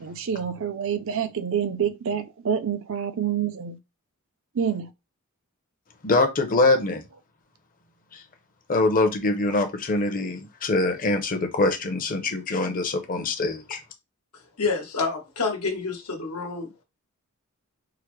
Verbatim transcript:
you know, she on her way back, and then big back button problems, and you know. Doctor Gladney, I would love to give you an opportunity to answer the question since you've joined us up on stage. Yes, I'm kind of getting used to the room.